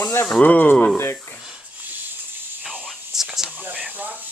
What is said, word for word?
One never touches my dick. No one. It's because I'm a pimp.